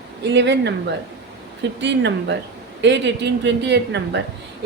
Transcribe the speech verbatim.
Eleven number, fifteen number, eight, eighteen, twenty eight number.